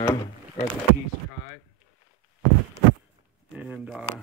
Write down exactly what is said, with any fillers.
got the piece cut, and uh,